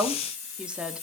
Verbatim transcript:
"Oh," he said.